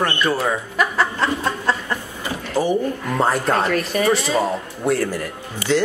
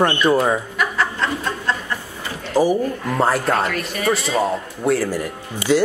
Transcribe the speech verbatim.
front door. Oh my God. Hydration. First of all, wait a minute. This